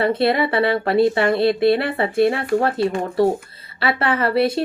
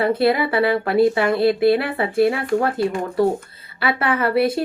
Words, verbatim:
สังเคราตนังปณิตังเอเตนะสัจเจนะสุวัติโหตุอัตตาหเวชิ